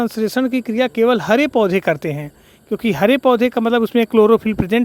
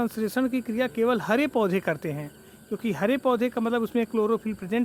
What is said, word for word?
संश्लेषण की क्रिया केवल हरे पौधे करते हैं, क्योंकि हरे पौधे का मतलब उसमें क्लोरोफिल प्रेजेंट